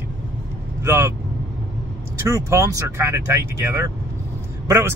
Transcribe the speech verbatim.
the two pumps are kind of tight together. But it was